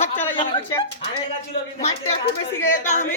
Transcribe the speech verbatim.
বাচ্চারা যেন করছে মাঠটা খুব বেশি গিয়ে আমি